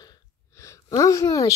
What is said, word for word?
Aha